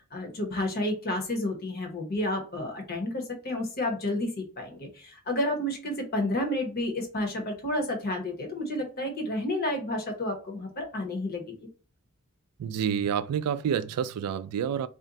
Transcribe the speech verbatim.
अ, जो भाषाई क्लासेस होती हैं वो भी आप अटेंड कर सकते हैं, उससे आप जल्दी सीख पाएँगे। अगर आप मुश्किल से पंद्रह मिनट भी इस भाषा पर थोड़ा-सा ध्यान देते हैं, तो मुझे लगता है कि रहने लायक भाषा तो आपको वहाँ पर आने ही लगेगी। जी, आपने काफ़ी अच्छा सुझाव दिया और आप